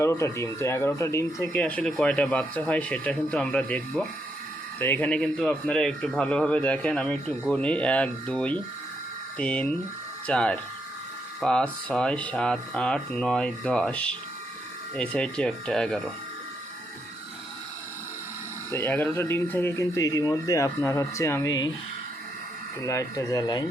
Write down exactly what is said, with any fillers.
এগারোটা ডিম। তো এগারোটা ডিম থেকে আসলে কয়টা বাচ্চা হয় সেটা কিন্তু আমরা দেখব। তো এখানে কিন্তু আপনারা একটু ভালোভাবে দেখেন, আমি একটু গুনি, এক দুই তিন চার পাঁচ ছয় সাত আট নয় দশ, এই সাইডে একটা এগারো। তো এগারোটা ডিম থেকে কিন্তু এরই মধ্যে আপনার হচ্ছে, আমি একটু লাইটটা জ্বালাই,